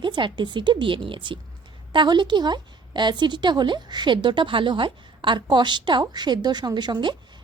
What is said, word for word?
চারটে সিটি দিয়ে নিয়েছি। তাহলে কি হয়, সিটিটা হলে সেদ্ধটা ভালো হয় আর কষটাও সেদ্ধর সঙ্গে সঙ্গে